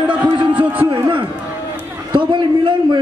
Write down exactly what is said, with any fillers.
एउटा क्वेसन सोध्छु हैन, तपाईले मिलाउनु भयो